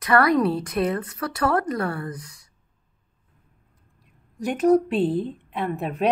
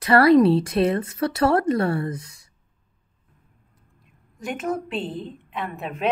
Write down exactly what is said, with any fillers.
Tiny Tales for Toddlers. Little Bee and the Red